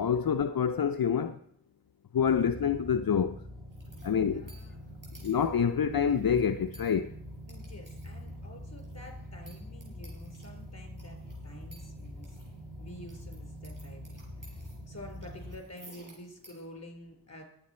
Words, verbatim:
also the person's humor who are listening to the jokes. I mean, not every time they get it right. Yes, and also that timing, you know, sometimes that times means we used to miss that timing. So on particular time we'll be scrolling at